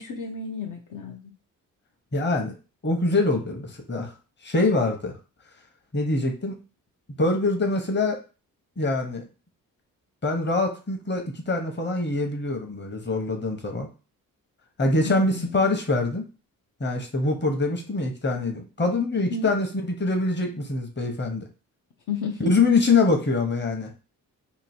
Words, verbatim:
meşhur yemeğini yemek lazım. Yani o güzel oluyor mesela. Şey vardı. Ne diyecektim? Burger'da mesela yani ben rahatlıkla iki tane falan yiyebiliyorum böyle zorladığım zaman. Ya geçen bir sipariş verdim. Ya işte Whopper demiştim ya iki tane yedim. Kadın diyor iki tanesini bitirebilecek misiniz beyefendi? Gözümün içine bakıyor ama yani.